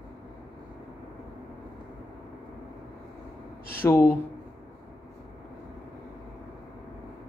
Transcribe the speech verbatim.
su